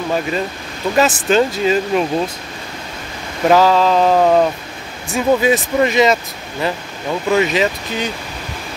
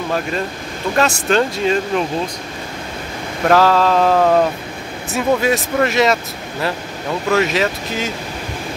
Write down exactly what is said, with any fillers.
uma grana, tô gastando dinheiro do meu bolso para desenvolver esse projeto, né? É um projeto que